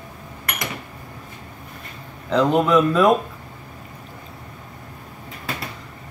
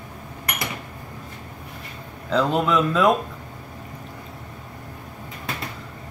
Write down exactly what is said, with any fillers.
Add a little bit of milk.